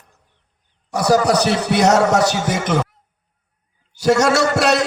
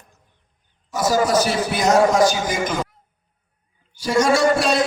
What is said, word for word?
পাশাপাশি বিহারবাসী দেখল, সেখানেও প্রায়